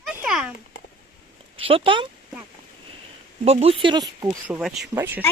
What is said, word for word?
А там? Що там? Так. Бабусі розпушувач, бачиш?